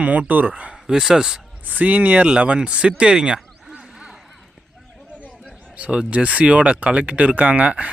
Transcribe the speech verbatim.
Mottur versus senior eleven சித்தேரிங்க. So ஜெஸ்ஸியோட கலக்கிட்டு இருக்காங்க.